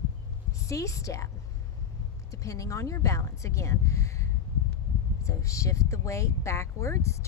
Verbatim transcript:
C-step, depending on your balance again. So shift the weight backwards,